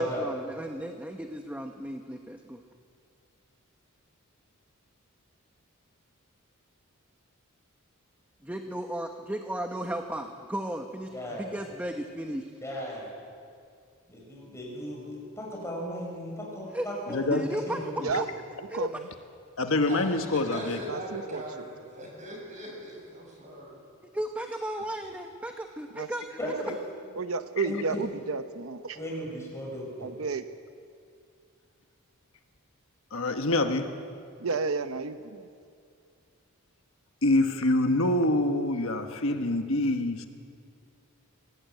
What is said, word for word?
Let me get this round to me, play first, go. Drake no or Drake or no helper. Go on, finish. Yeah. Biggest bag is finished. Yeah. They do they do pack about money, pack up, pack up. They do pack up. Yeah. I think remind me scores, I think. You pack about wine, back up, back up, back up. Oh yeah, hey, yeah, who did that? When you this model, I beg. Alright, it's me, Abi. Yeah, yeah, yeah, now you. If you know you are feeling this,